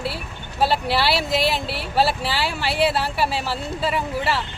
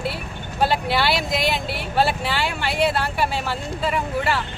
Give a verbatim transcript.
వాళ్ళకి న్యాయం చేయండి. వాళ్ళకి న్యాయం అయ్యేదాకా మేమందరం కూడా